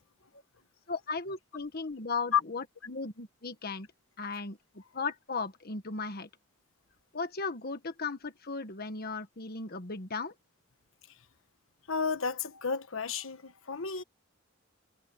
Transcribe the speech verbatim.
So I was thinking about what to do this weekend and a thought popped into my head. What's your go to comfort food when you're feeling a bit down? Oh, that's a good question for me.